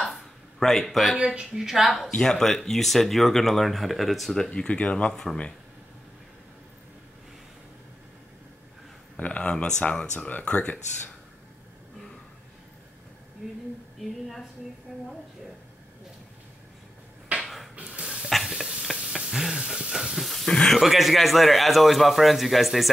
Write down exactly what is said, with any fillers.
Right, but... On your, your travels. Yeah, but you said you were going to learn how to edit so that you could get them up for me. I'm a silence of uh, crickets. You, you, didn't, you didn't ask me if I wanted to. Yeah. We'll catch you guys later. As always, my friends, you guys stay safe.